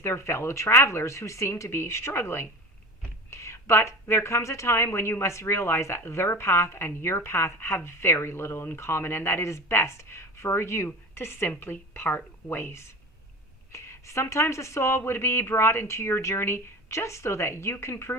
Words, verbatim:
their fellow travelers who seem to be struggling. But there comes a time when you must realize that their path and your path have very little in common, and that it is best for you to simply part ways. Sometimes a soul would be brought into your journey just so that you can prove